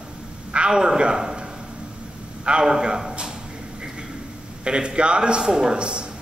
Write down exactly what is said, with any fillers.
Our God. Our God. And if God is for us,